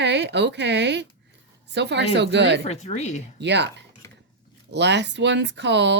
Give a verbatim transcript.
Okay, okay. So far, so good. Three for three. Yeah. Last one's called